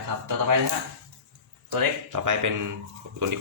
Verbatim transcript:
ครับตัวต่อไปนะฮะตัวเล็กต่อไปเป็นตัวนี้